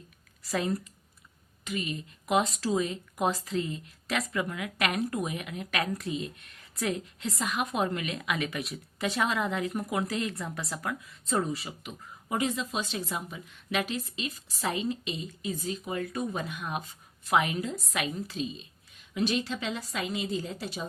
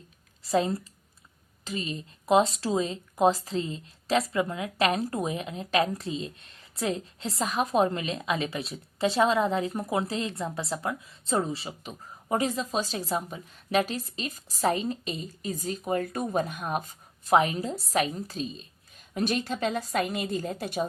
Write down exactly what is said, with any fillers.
Sine three ए, cos two ए, cos three ए, त्याचप्रमाणे tan to ए आणि tan three ए चे हे सहा फॉर्म्युले आले पाहिजेत. त्याच्यावर आधारित मग कोणतेही एक्झाम्पल्स आपण सोडवू शकतो. What is the first example? That is if sign A is equal to one half find sine three ए. म्हणजे इथे आपल्याला साइन ए दिलंय, त्याच्यावर